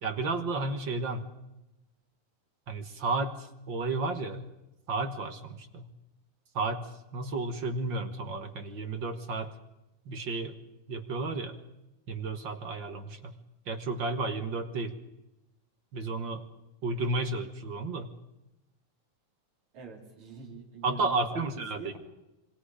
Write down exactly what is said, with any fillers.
Ya biraz da hani şeyden hani saat olayı var ya, saat var sonuçta. Saat nasıl oluşuyor bilmiyorum tam olarak. Hani yirmi dört saat bir şey yapıyorlar ya, yirmi dört saate ayarlamışlar. Gerçi o galiba yirmi dört değil. Biz onu uydurmaya çalışmışız onu da. Evet. Hatta yirmi dört artıyormuş saat herhalde. yazıyor.